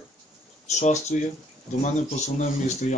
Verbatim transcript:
Шоствие, до мене посилним місто